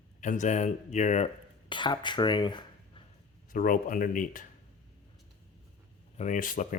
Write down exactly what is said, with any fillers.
and then you're capturing the rope underneath, and then you're slipping